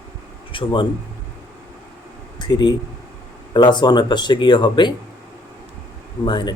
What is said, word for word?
সমান three plus ওয়ানের পাশে গিয়ে হবে মাইনাস